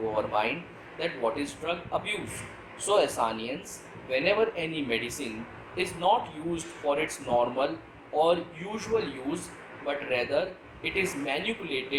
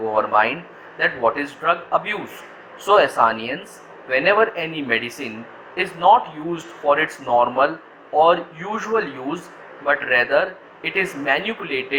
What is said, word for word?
our mind that what is drug abuse. So Asanians, whenever any medicine is not used for its normal or usual use, but rather it is manipulated